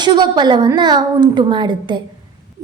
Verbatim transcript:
ಶುಭ ಫಲವನ್ನು ಉಂಟು ಮಾಡುತ್ತೆ.